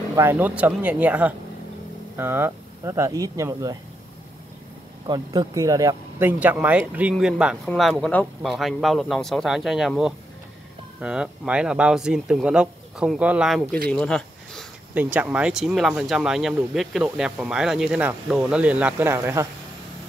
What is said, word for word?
Vài nốt chấm nhẹ nhẹ ha. Đó, rất là ít nha mọi người. Còn cực kỳ là đẹp. Tình trạng máy riêng nguyên bản, không lai một con ốc, bảo hành bao lột nòng sáu tháng cho anh em mua. Đó, máy là bao zin từng con ốc, không có lai một cái gì luôn ha. Tình trạng máy chín mươi lăm phần trăm là anh em đủ biết cái độ đẹp của máy là như thế nào, đồ nó liền lạc cái nào đấy ha.